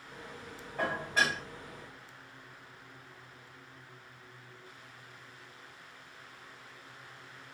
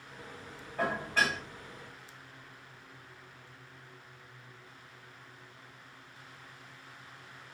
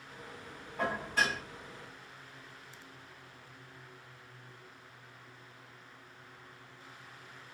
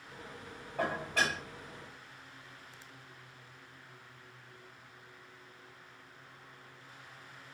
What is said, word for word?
(no speech)